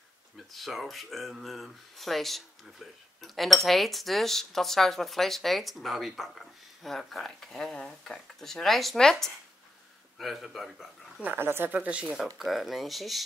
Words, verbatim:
Met saus en... Uh, vlees. En vlees. Ja. En dat heet dus, dat saus met vlees heet? Babi Paka. Ja, kijk, hè, kijk. Dus rijst met? Rijst met Babi Paka. Nou, en dat heb ik dus hier ook, uh, mensen.